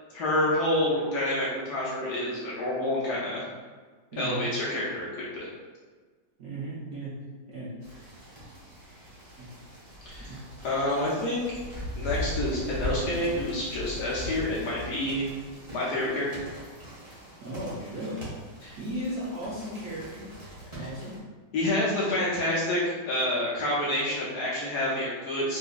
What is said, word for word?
her whole dynamic with Hajra is adorable and kinda elevates her character a good bit. Um, I think next is Inosuke, who's just S tier and might be my favorite character. He has the fantastic, uh, combination of actually having a good